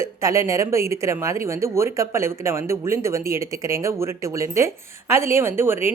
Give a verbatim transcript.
தலை நிரம்ப இருக்கிற மாதிரி வந்து ஒரு கப் அளவுக்கு நான் வந்து உளுந்து வந்து எடுத்துக்கிறேங்க, உருட்டு உளுந்து. அதுலேயே வந்து ஒரு ரெண்டு